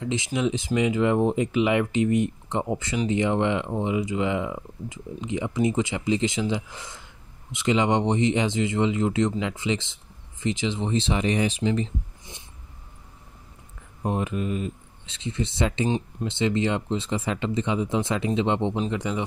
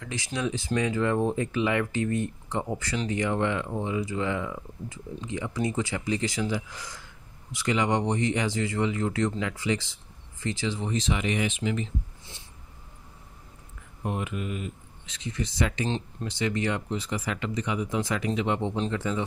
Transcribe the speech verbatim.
Additional इसमें जो है वो एक लाइव टीवी का ऑप्शन दिया हुआ है और जो है जो इनकी अपनी कुछ एप्लीकेशंस हैं। उसके अलावा वही as usual YouTube, Netflix features वही सारे हैं इसमें भी। और इसकी फिर सेटिंग में से भी आपको इसका सेटअप दिखा देता हूँ। सेटिंग जब आप ओपन करते हैं तो